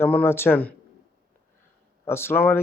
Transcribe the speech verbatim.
কেমন আছেন? আসসালামু আলাইকুম।